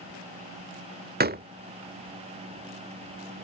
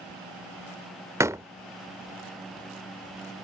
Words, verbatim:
(no speech)